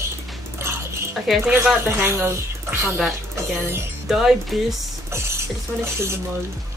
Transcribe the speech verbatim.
Okay, I think I got the hang of combat again. Die, beast. I just want to kill them all.